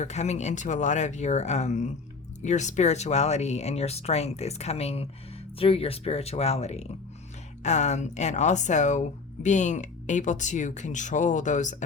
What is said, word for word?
You're coming into a lot of your um, your spirituality, and your strength is coming through your spirituality. Um, and also being able to control those